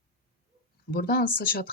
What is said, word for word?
Burada Anastasia